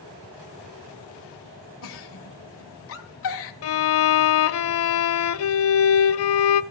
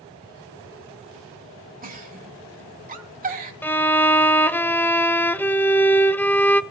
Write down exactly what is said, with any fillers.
(no speech)